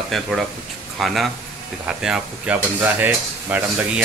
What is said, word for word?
हैं थोड़ा कुछ खाना दिखाते हैं आपको क्या बन रहा है। मैडम लगी है